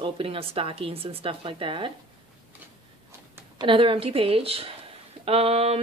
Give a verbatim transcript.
opening of stockings and stuff like that. Another empty page. Um,